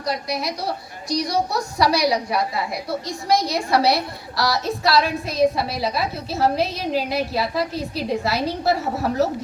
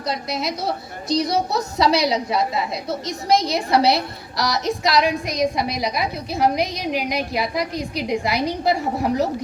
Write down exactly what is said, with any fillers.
करते हैं तो चीजों को समय लग जाता है। तो इसमें ये समय इस कारण से ये समय लगा क्योंकि हमने ये निर्णय किया था कि इसकी डिजाइनिंग पर हम लोग